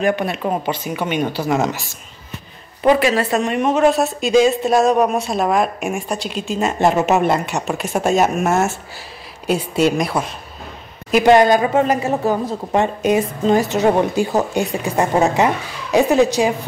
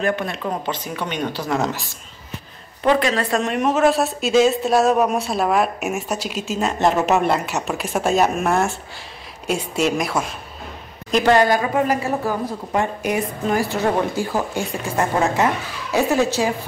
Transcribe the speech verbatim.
Voy a poner como por cinco minutos nada más, porque no están muy mugrosas. Y de este lado vamos a lavar en esta chiquitina la ropa blanca, porque esta talla más este, mejor. Y para la ropa blanca lo que vamos a ocupar es nuestro revoltijo este que está por acá. Este le eché